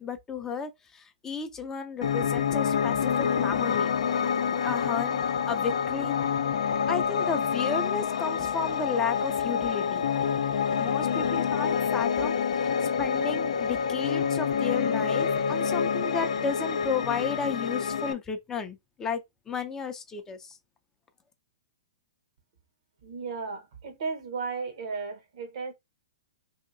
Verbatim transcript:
but to her, each one represents a specific memory, a hunt, a victory. I think the weirdness comes from the lack of utility. Most people can't fathom spending decades of their life on something that doesn't provide a useful return, like money or status. Yeah, it is why uh, it is